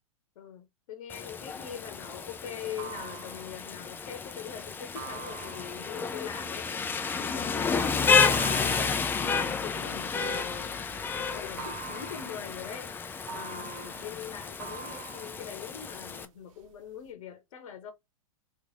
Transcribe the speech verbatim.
Ừ, tôi nghe những cái khi mà nấu ok, nào là đồng nghiệp, nào là sếp các thứ là tôi cứ thích áp dụng thì tôi luôn làm ấy. Gọi là bị chín trên mười rồi đấy. Mà tự nhiên lại có những cái cái đấy mà mà cũng vẫn muốn nghỉ việc, chắc là do